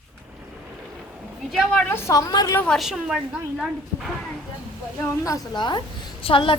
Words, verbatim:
విజయవాడలో సమ్మర్లో వర్షం పడడం ఇలాంటి తుఫాన్ భలే ఉంది అసలు. చల్ల